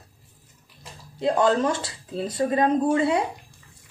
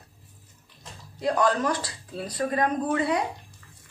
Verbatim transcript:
ये ऑलमोस्ट तीन सौ ग्राम गुड़ है।